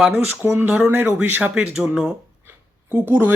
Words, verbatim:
মানুষ কোন ধরনের অভিশাপের জন্য কুকুর হয়ে